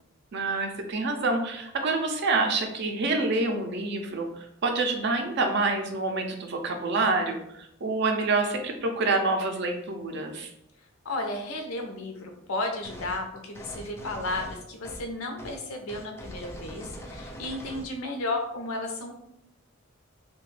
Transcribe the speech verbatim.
Ah, você tem razão. Agora, você acha que reler um livro pode ajudar ainda mais no aumento do vocabulário? Ou é melhor sempre procurar novas leituras? Olha, reler um livro pode ajudar porque você vê palavras que você não percebeu na primeira vez e entende melhor como elas são